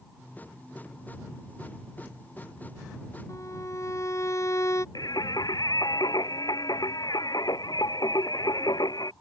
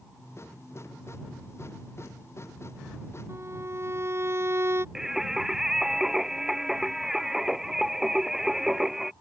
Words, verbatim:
(no speech)